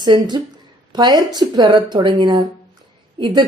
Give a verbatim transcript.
சென்று பயிற்சி பெறத் தொடங்கினார். இதற்கு